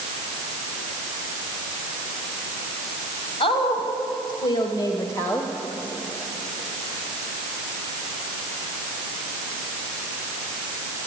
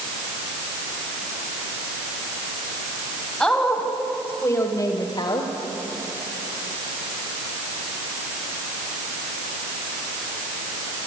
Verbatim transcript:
Oh, squealed Neighbor Toad.